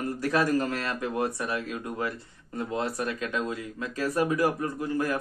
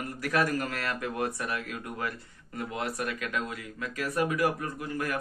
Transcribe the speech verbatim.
दिखा दूंगा मैं यहाँ पे बहुत सारा यूट्यूबर, मतलब बहुत सारा कैटेगरी, मैं कैसा वीडियो अपलोड करूँ भाई